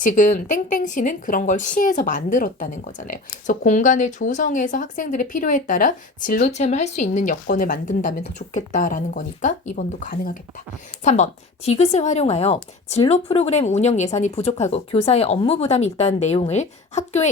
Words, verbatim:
지금 땡땡시는 그런 걸 시에서 만들었다는 거잖아요. 그래서 공간을 조성해서 학생들의 필요에 따라 진로 체험을 할 수 있는 여건을 만든다면 더 좋겠다라는 거니까 이 번도 가능하겠다. 삼 번 디귿을 활용하여 진로 프로그램 운영 예산이 부족하고 교사의 업무 부담이 있다는 내용을 학교에